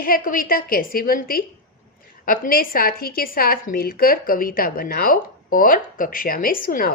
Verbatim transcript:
यह कविता कैसे बनती? अपने साथी के साथ मिलकर कविता बनाओ और कक्षा में सुनाओ।